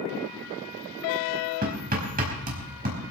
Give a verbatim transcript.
(no speech)